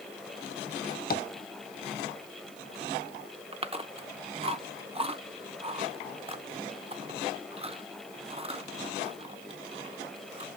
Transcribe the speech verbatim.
(no speech)